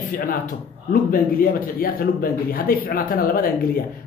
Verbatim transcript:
fiicnaato lug baan geliyaa ciyaarta lug baan geliyaa haday fiicnaatana labadaan geliyaa